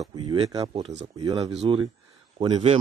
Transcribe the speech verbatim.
kuiweka hapo, utaweza kuiona vizuri. Kwa ni vema